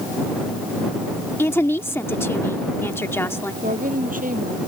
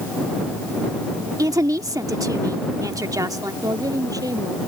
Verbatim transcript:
Aunt Anise sent it to me, answered Jocelyn.